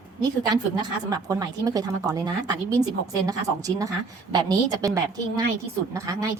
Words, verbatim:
นี่คือการฝึกนะคะสำหรับคนใหม่ที่ไม่เคยทำมาก่อนเลยนะตัดริบบิ้นสิบหกเซนนะคะสองชิ้นนะคะแบบนี้จะเป็นแบบที่ง่ายที่สุดนะคะง่าย